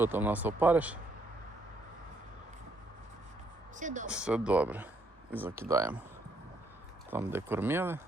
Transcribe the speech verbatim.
Що там у нас, опариш? Все добре. Все добре. І закидаємо. Там, де кормили.